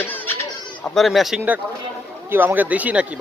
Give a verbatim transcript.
আপনার মেশিনটা কি আমাকে দেশি নাকি?